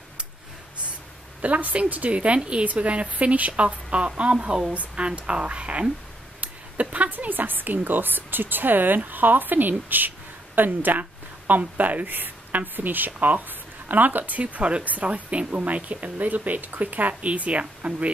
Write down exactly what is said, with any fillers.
The last thing to do then is we're going to finish off our armholes and our hem. The pattern is asking us to turn half an inch under on both and finish off. And I've got two products that I think will make it a little bit quicker, easier and really